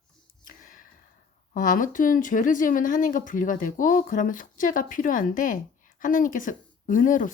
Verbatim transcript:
어, 아무튼 죄를 지으면 하나님과 분리가 되고 그러면 속죄가 필요한데 하나님께서 은혜로